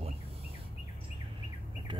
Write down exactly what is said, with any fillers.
one.